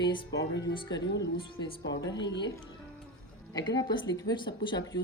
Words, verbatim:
Face powder use कर रही हूँ, लूज फेस पाउडर है ये। अगर आपके पास लिक्विड सब कुछ आप यूज़